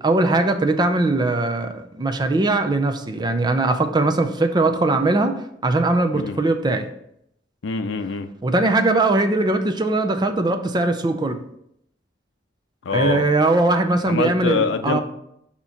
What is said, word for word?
اول حاجه ابتديت اعمل آه، مشاريع لنفسي، يعني انا افكر مثلا في فكره وادخل اعملها عشان املى امم البورتفوليو بتاعي. امم وتاني حاجه بقى، وهي دي اللي جابت لي الشغل، انا دخلت ضربت سعر السوق كله. اه، آه، هو واحد مثلا عملت بيعمل ال... قدمت اه